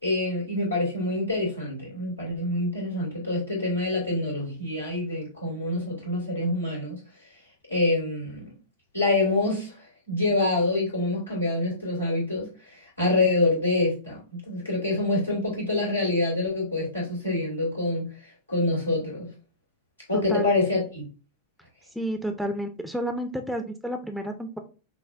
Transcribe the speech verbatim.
Eh, y me parece muy interesante, me parece muy interesante todo este tema de la tecnología y de cómo nosotros los seres humanos em, la hemos llevado y cómo hemos cambiado nuestros hábitos alrededor de esta. Entonces creo que eso muestra un poquito la realidad de lo que puede estar sucediendo con, con nosotros. ¿O qué te Total, parece a ti? sí, totalmente. ¿Solamente te has visto la primera temporada?